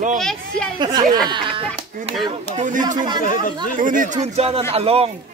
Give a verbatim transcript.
long. Tu ni tu ni chun tu ni chun chanan along.